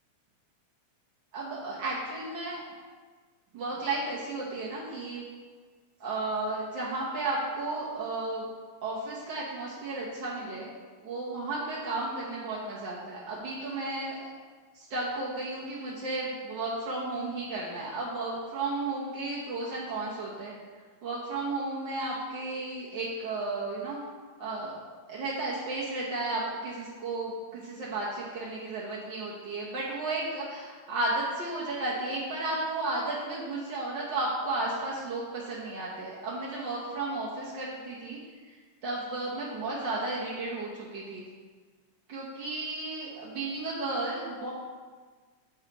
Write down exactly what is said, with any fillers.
अब एक्चुअल में work life ऐसी होती है ना कि अ, जहाँ पे आपको ऑफिस का एटमॉस्फेयर अच्छा मिले, वो वहां पे काम करने में बहुत मजा आता है। अभी तो मैं स्टक हो गई हूँ कि मुझे वर्क फ्रॉम होम ही करना है। अब वर्क फ्रॉम होम के प्रोज एंड कॉन्स होते हैं। वर्क फ्रॉम होम में आपके एक यू नो रहता है, स्पेस रहता है, आपको किसी को किसी से बातचीत करने की जरूरत नहीं होती है। बट वो एक आदत सी हो जाती है, एक बार आप वो आदत में घुस जाओ ना तो आपको आसपास लोग पसंद नहीं आते। अब मैं जब वर्क फ्रॉम ऑफिस करती थी तब अ, मैं बहुत ज्यादा इरिटेट हो चुकी थी, क्योंकि बीइंग अ गर्ल